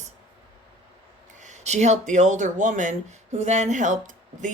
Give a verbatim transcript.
She helped the older woman, who then helped